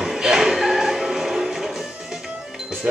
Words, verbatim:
Yeah.